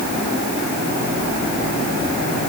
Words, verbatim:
(no speech)